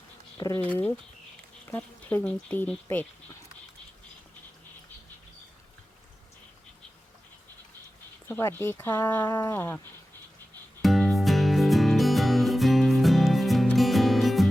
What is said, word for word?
หรือพลัดพลึงตีนเป็ดสวัสดีค่ะ